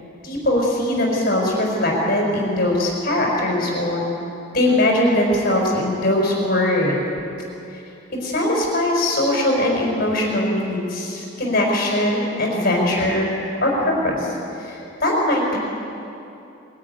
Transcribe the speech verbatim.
People see themselves reflected in those characters or they imagine themselves in those words. It satisfies social and emotional needs, connection, adventure, or purpose. That might be